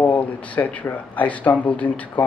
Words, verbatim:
et cetera, I stumbled into